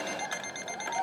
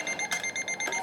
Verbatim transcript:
(no speech)